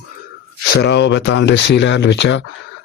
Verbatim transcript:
ስራው በጣም ደስ ይላል። ብቻ